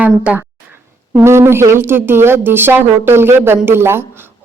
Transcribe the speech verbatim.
ಅಂತ. ನೀನು ಹೇಳ್ತಿದ್ದೀಯ ದಿಶಾ ಹೋಟೆಲ್ಗೆ ಬಂದಿಲ್ಲ,